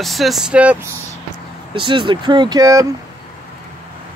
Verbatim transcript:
Assist steps. This is the crew cab.